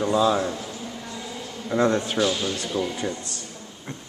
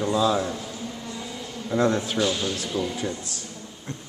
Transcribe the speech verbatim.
Alive. Another thrill for the school kids.